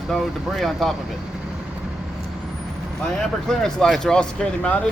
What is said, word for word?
no debris on top of it. My amber clearance lights are all securely mounted.